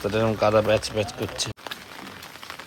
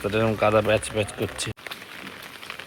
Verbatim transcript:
তো এরকম কাদা ব্যাচ ব্যাচ করছে।